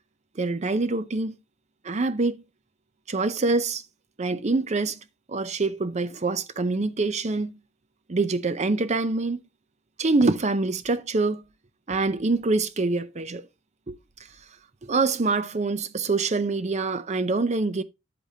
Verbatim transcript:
Their daily routine, habit, choices, and interest are shaped by fast communication, digital entertainment, changing family structure, and increased career pressure. Uh, smartphones, social media, and online games